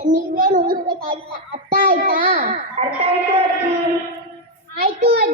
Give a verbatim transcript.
ನೀವೇನು ಉಳಿಸ್ಬೇಕಾಗಿಲ್ಲ. ಅರ್ಥ ಆಯ್ತಾ? ಅರ್ಥ ಆಯ್ತು. ಆಯ್ತು.